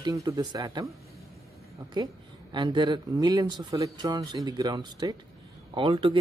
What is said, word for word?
to this atom, okay, and there are millions of electrons in the ground state. Altogether